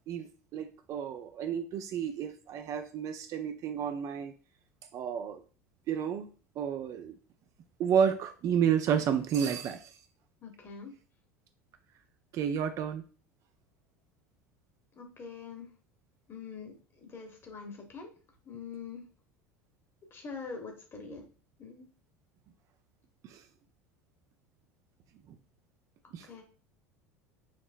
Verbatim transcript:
if like uh, I need to see if I have missed anything on my uh, you know uh, work emails or something like that. Okay. Okay, your turn. Okay. Mm, just one second. Mm, sure. What's the real? Mm, okay.